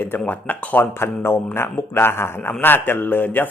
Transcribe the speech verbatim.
จังหวัดนครพนมนะมุกดาหารอำนาจเจริญย